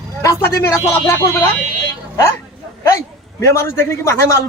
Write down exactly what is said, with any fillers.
রাস্তা দিয়ে মেয়েরা চলাফেরা করবে না? হ্যাঁ, এই মেয়ে মানুষ দেখলে কি মাথায় মাল